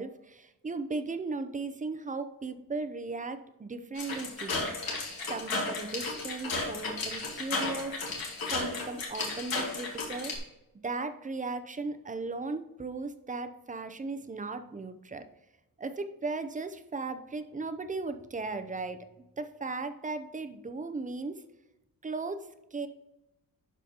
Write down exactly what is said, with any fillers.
you begin noticing how people react differently to you. Some become distant, some become curious, some become openly critical. That reaction alone proves that fashion is not neutral. If it were just fabric, nobody would care, right? The fact that they do means clothes ca-